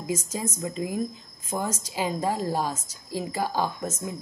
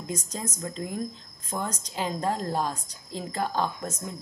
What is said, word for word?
distance between first and the last, इनका आपस में